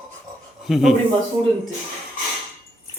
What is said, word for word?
அப்படிமா சூடுன்ட்டு